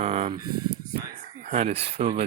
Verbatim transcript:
um, and is filled with